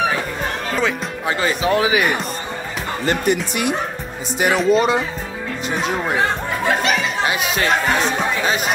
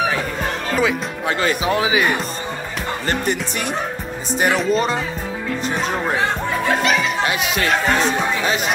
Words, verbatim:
Right here. Wait, all right, go ahead. That's all it is. Lipton tea instead of water, ginger ale. That shit, that shit.